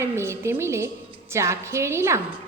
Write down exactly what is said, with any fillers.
মেয়েতে মিলে চা খেয়ে নিলাম।